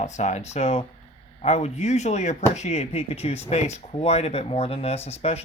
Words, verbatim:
outside. So I would usually appreciate Pikachu's space quite a bit more than this, especially